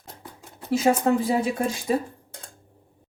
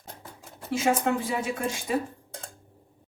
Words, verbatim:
Nişastam güzelce karıştı.